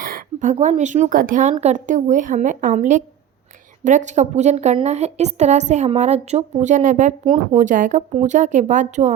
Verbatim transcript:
भगवान विष्णु का ध्यान करते हुए हमें आंवले वृक्ष का पूजन करना है। इस तरह से हमारा जो पूजन है वह पूर्ण हो जाएगा। पूजा के बाद जो